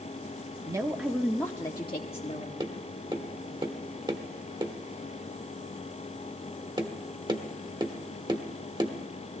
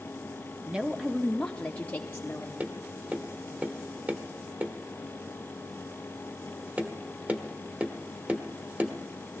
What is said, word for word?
No, I will not let you take it slow.